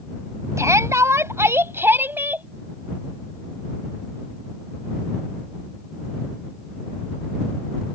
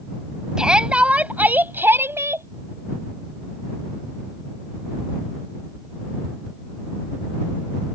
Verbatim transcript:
Ten dollars? Are you kidding me?